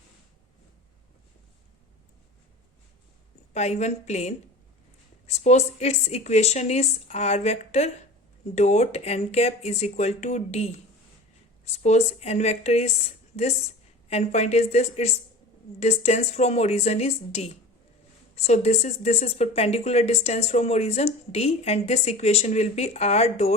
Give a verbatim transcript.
pi one plane. Suppose its equation is r vector dot n cap is equal to d. Suppose n vector is this, n point is this, its distance from origin is d. So this is this is perpendicular distance from origin d, and this equation will be r dot